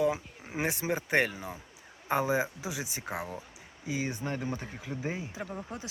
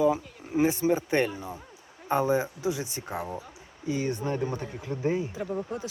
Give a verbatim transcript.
Не смертельно, але дуже цікаво. І знайдемо таких людей. Треба виходити